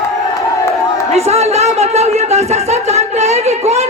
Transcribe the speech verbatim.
विशाल दा मतलब ये दर्शक सब जानते हैं कि कौन